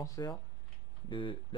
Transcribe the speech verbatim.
de